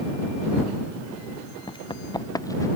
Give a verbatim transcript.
(no speech)